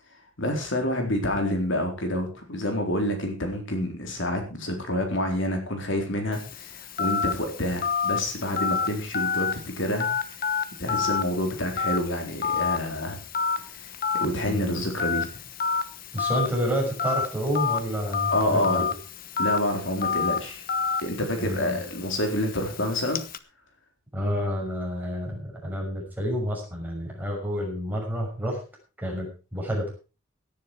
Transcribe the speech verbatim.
بس الواحد بيتعلم بقى وكده، وزي ما بقول لك انت ممكن ساعات ذكريات معينة تكون خايف منها وانت في وقتها، بس بعد ما بتمشي وتقعد تفتكرها تحس الموضوع بتاعك حلو يعني آه، وتحن للذكرى دي. بس هو انت دلوقتي بتعرف تعوم ولا اه اه. لا؟ لا بعرف أعوم، ما تقلقش. انت فاكر آه، المصايف اللي انت رحتها مثلا؟ اه، انا انا من الفيوم اصلا، يعني اول مره رحت كانت بحيره